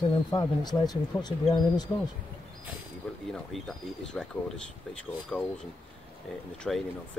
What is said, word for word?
And then five minutes later he puts it behind him and scores. He, you know, he, that, he, his record is he scores goals and uh, in the training on